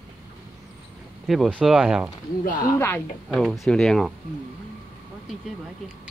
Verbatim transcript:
迄无锁啊吼？有啦。有啦。哦，伤灵哦。嗯，我对这无要紧。